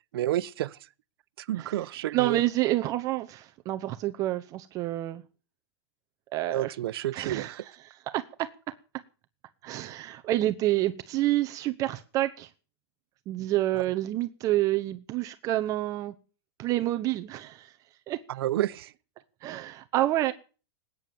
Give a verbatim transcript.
Mais oui, faire t tout le corps chaque Non, jour. mais j'ai franchement, n'importe quoi. Je pense que, Non, heu, je tu m'as choqué là. ouais, il était petit, super stock, dit, Ah heu, limite, heu, il bouge comme un Playmobil. ah ouais? Ah ouais!